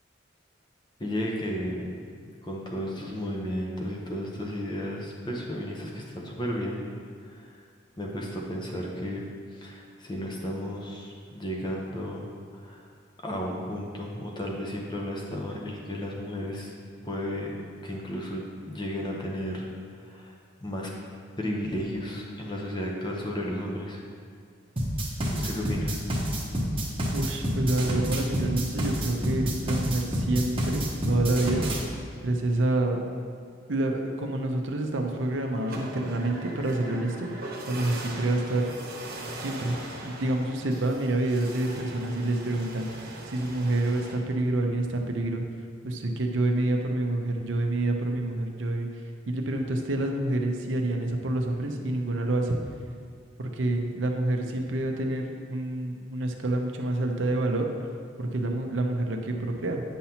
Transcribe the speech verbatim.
Oye, que con todos estos movimientos y todas estas ideas pues, feministas que están súper bien, me he puesto a pensar que si no estamos llegando a un punto, o tal vez siempre lo ha estado, en el que las mujeres puede que incluso lleguen a tener más privilegios en la sociedad actual sobre los hombres. ¿Usted qué opina? Ush, pues la verdad, prácticamente yo creo que también siempre, toda la vida, gracias a la- como nosotros estamos programados internamente, para ser honesto, la mujer siempre va a estar, siempre, digamos, usted va a mirar videos de personas y les preguntan si su mujer o está en peligro, alguien está en peligro, usted que yo doy mi vida por mi mujer, yo doy mi vida por mi mujer, yo doy... Y le pregunto a usted a las mujeres si harían eso por los hombres y ninguna lo hace porque la mujer siempre va a tener un- una escala mucho más alta de valor, porque es la, mu- la mujer la que procrea.